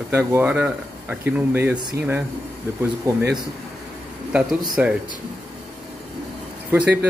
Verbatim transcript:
Até agora, aqui no meio assim, né? Depois do começo, tá tudo certo. Se for sempre